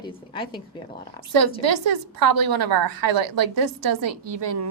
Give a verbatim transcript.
do you think? I think we have a lot of options. So too. This is probably one of our highlight, like this doesn't even